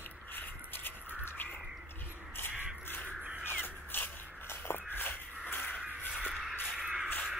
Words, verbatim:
(no speech)